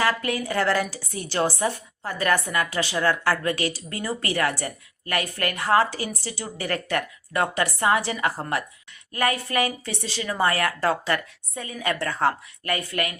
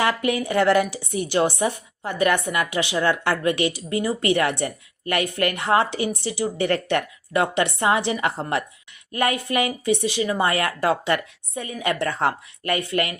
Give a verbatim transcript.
Chaplin reverend C Joseph, ഭദ്രാസന treasurer advocate Binu P Rajan, life line heart institute director doctor Sajan Ahmed, life line ഫിസിഷ്യനുമായ doctor Celine Abraham, life line